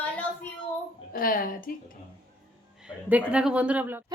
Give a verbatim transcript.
I love you. ঠিক দেখতে থাকো বন্ধুরা ব্লগ।